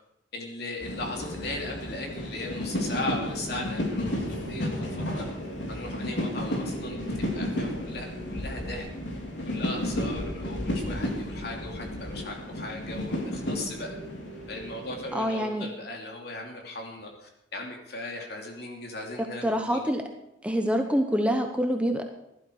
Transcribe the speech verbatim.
ال اللحظات اللي هي قبل الأكل اللي هي النُص ساعة والّا الساعة اللي قبل النوم ديّة بافضّل أروح أي مطعم أصلًا بتبقى فاهم كلّها كلّها ضحك، كلّها هزار وكل شوية حد يقول حاجة وحد يبقى مش عاجبه حاجة وما بنخلصش بقى، بالاقي الموضوع فاهم آه، اللي هو يعني بافضل بقى اللي هو يا عم ارحمنا، يا عم كفاية إحنا عايزين ننجز عايزين ناكل. اقتراحات ال هزاركم كلّها كلّه بيبقى